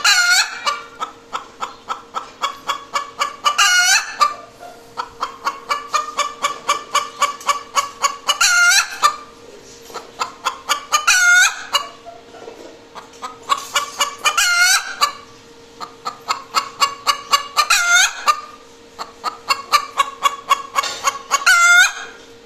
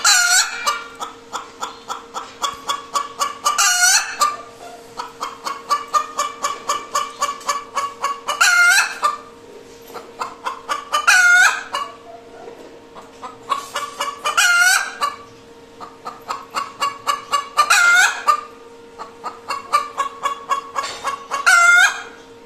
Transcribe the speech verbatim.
(no speech)